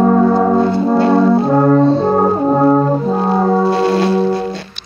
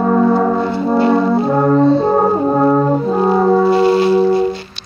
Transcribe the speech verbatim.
(no speech)